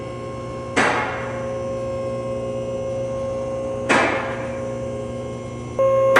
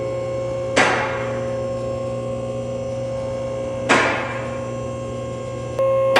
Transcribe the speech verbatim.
(no speech)